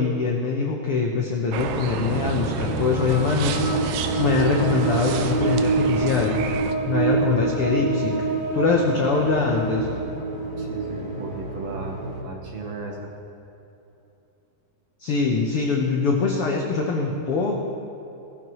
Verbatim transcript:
y él me dijo que pues en vez de ponerme a buscar todo eso además, me habían recomendado inteligencia artificial, me habían recomendado que DeepSeek. ¿Tú lo has escuchado ya antes? Sí, sí, un poquito la, la china esa. Sí, sí, yo, yo pues había escuchado también un poco,